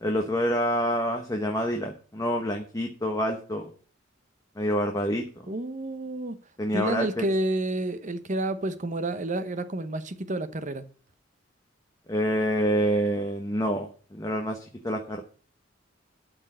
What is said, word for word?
El otro era, se llama Dylan, uno blanquito, alto, medio barbadito. Uh, Tenía Dylan, una... el te- que, el que era, pues, como era, él era, era como el más chiquito de la carrera. Eh, no, no era el más chiquito de la carrera.